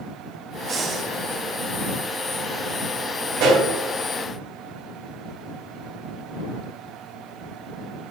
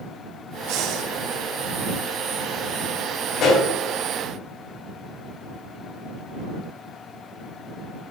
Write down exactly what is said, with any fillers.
(no speech)